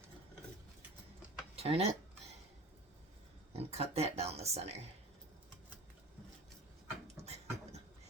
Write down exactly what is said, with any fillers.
Turn it and cut that down the center.